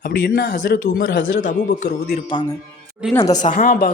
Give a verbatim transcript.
அப்படி என்ன ஹசரத் உமர் ஹசரத் அபூபக்கர் ஓதி இருப்பாங்க அப்படின்னு அந்த சஹாபா